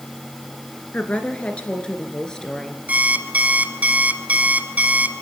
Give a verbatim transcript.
Her brother had told her the whole story.